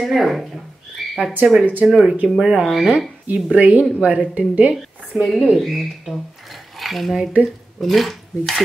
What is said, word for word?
എണ്ണ ഒഴിക്കണം. പച്ച വെളിച്ചെണ്ണ ഒഴിക്കുമ്പോഴാണ് ഈ ബ്രെയിൻ വരട്ടിൻ്റെ സ്മെല്ല് വരുന്നത് കേട്ടോ. നന്നായിട്ട് ഒന്ന് മിക്സ്